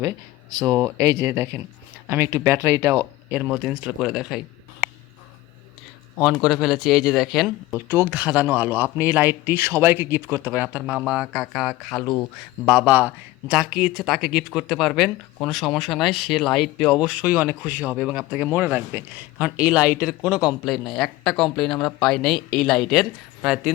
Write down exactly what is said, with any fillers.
So এই যে দেখেন আমি একটু ব্যাটারিটা এর মধ্যে ইনস্টল করে দেখাই। অন করে ফেলেছি। এই যে দেখেন চোখ ধাঁধানো আলো। আপনি এই লাইটটি সবাইকে গিফট করতে পারেন, আপনার মামা, কাকা, খালু, বাবা, যাকে ইচ্ছে তাকে গিফট করতে পারবেন, কোনো সমস্যা নাই। সে লাইট পেয়ে অবশ্যই অনেক খুশি হবে এবং আপনাকে মনে রাখবে, কারণ এই লাইটের কোনো কমপ্লেন নাই। একটা কমপ্লেন আমরা পাই নাই এই লাইটের প্রায় তিন